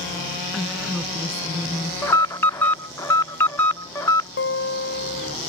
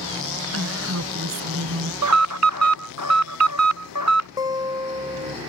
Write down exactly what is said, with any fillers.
I hope you're sleeping.